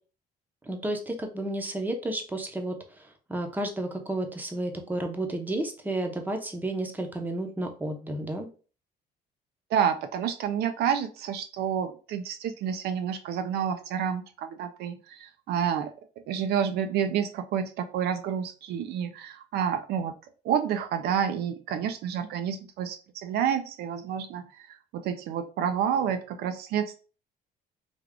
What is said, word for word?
Ну, то есть ты как бы мне советуешь после вот а, каждого какого-то своей такой работы, действия давать себе несколько минут на отдых, да? Да, потому что мне кажется, что ты действительно себя немножко загнала в те рамки, когда ты а, живешь бе- бе- без какой-то такой разгрузки и а, ну вот, отдыха, да, и, конечно же, организм твой сопротивляется, и, возможно, вот эти вот провалы, это как раз следствие